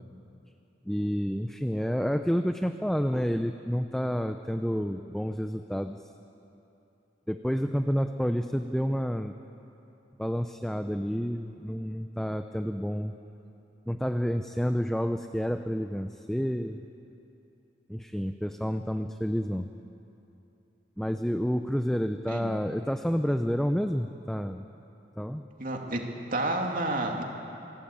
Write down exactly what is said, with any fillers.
E, enfim, é aquilo que eu tinha falado, né? Ele não tá tendo bons resultados. Depois do Campeonato Paulista deu uma balanceada ali, não, não tá tendo bom, não tá vencendo jogos que era para ele vencer. Enfim, o pessoal não tá muito feliz não. Mas e o Cruzeiro, ele tá, ele tá só no Brasileirão mesmo? Tá, tá lá? Não, ele tá na.